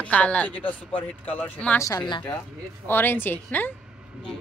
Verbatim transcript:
colour যেটা super hit colour সেটা মাশাআল্লাহ অরেঞ্জ এক না